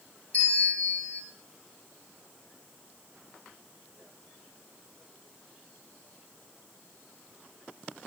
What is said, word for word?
(no speech)